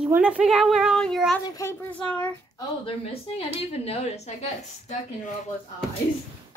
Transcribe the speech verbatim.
You want to figure out where all your other papers are? Oh, they're missing? I didn't even notice. I got stuck in Roblo's eyes.